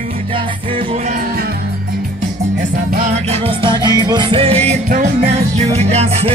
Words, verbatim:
De segurar essa barra que gosta de você, então me ajude a segurar.